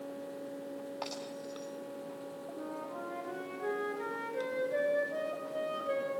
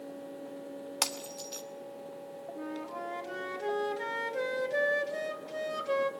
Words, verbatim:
(no speech)